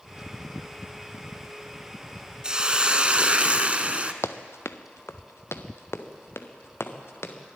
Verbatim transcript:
(no speech)